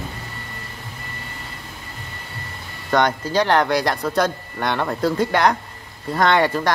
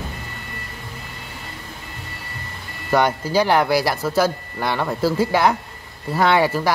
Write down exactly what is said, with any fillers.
Rồi, thứ nhất là về dạng số chân là nó phải tương thích đã. Thứ hai là chúng ta